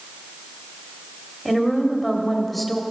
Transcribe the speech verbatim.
In a room above one of the stores